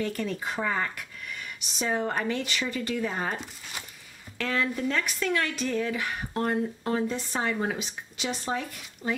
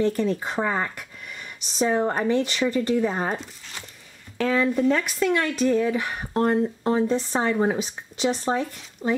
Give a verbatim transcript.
make any crack. So I made sure to do that. And the next thing I did on on this side, when it was just like like